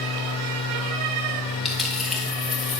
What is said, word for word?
(no speech)